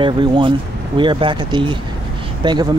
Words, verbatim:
Everyone, we are back at the Bank of America